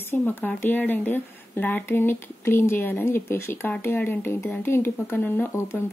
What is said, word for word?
మా కాటియాడ్ and latrine ని clean చేయాలని చెప్పేసి. కాటియాడ్ అంటే ఏంటిదంటే ఇంటి పక్కన ఉన్న ఓపెన్